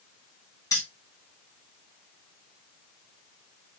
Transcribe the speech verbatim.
(no speech)